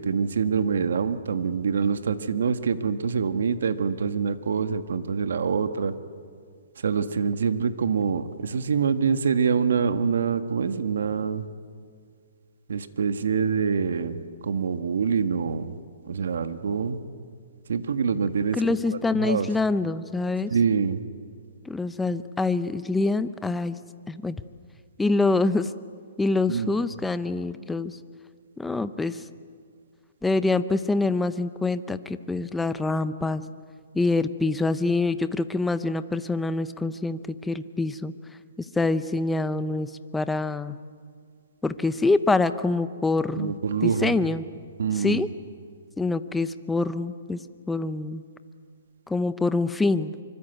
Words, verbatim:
tienen síndrome de Down, también dirán los taxis, no, es que de pronto se vomita, de pronto hace una cosa, de pronto hace la otra. O sea, los tienen siempre como, eso sí más bien sería una, una, ¿cómo es? Una especie de como bullying o, o sea, algo, sí, porque los mantienen Que los siempre están marcados. aislando, ¿sabes? Sí, Los ais- aíslan, ais- bueno, y los, y los mm, juzgan y los, no, pues deberían pues tener más en cuenta que pues las rampas y el piso así, yo creo que más de una persona no es consciente que el piso está diseñado, no es para, porque sí, para como como por por lujo. diseño, Mm, ¿sí? Sino que es por, es por un, como por un fin.